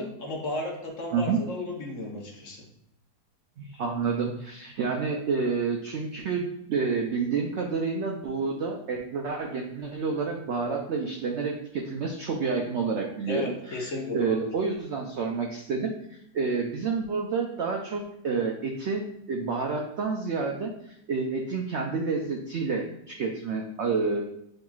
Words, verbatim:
Ama baharat katan Hı hı. varsa da onu bilmiyorum açıkçası. Anladım. Yani e, çünkü e, bildiğim kadarıyla doğuda etler genel olarak baharatla işlenerek tüketilmesi çok yaygın olarak biliyorum. Evet, kesinlikle E, doğrudur. o yüzden sormak istedim. E, bizim burada daha çok e, eti e, baharattan ziyade e, etin kendi lezzetiyle tüketme